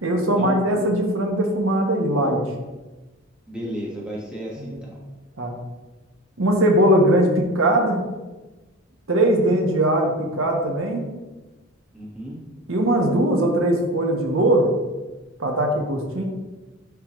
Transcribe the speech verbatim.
Eu sou mais Então, dessa de frango defumado aí, light, beleza, vai ser essa então. tá? Uma cebola grande picada, três dedos de alho picado também, Uhum. e umas duas ou três folhas de louro, para dar aquele gostinho.